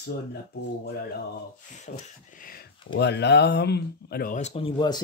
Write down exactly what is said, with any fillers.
Sonne la peau, oh là là. Voilà. Alors, est-ce qu'on y voit assez?